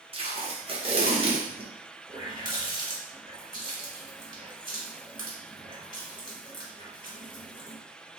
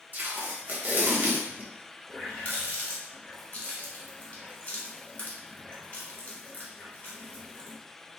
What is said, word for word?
(no speech)